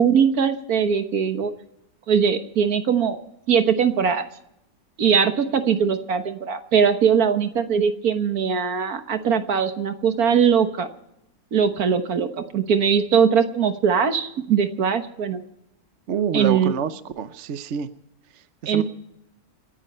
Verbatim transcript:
única serie que digo, oye, tiene como siete temporadas y hartos capítulos cada temporada, pero ha sido la única serie que me ha atrapado. Es una cosa loca, loca, loca, loca, porque me he visto otras como Flash, de Flash, bueno, Uh, la en, conozco, sí, sí. Esa, en